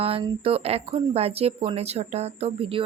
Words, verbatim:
তো এখন বাজে পৌনে ছটা। তো ভিডিও